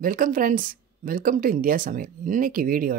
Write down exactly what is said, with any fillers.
Welcome friends, welcome to India சமையல். இன்றைக்கி வீடியோவில்